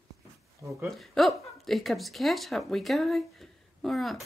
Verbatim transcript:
All good. Oh, here comes the cat. Up we go. All right.